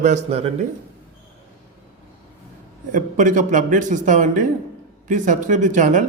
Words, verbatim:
వేస్తున్నారండి. ఎప్పటికప్పుడు అప్డేట్స్ ఇస్తామండి. Please subscribe the channel.